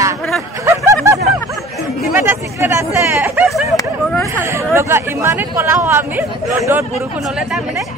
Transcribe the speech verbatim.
কিবা এটা সিক্ৰেট আছে ইমানে কলা হোৱা আমি ৰ'দত বৰষুণ হ'লে তাৰ মানে